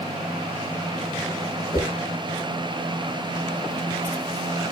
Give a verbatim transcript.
(no speech)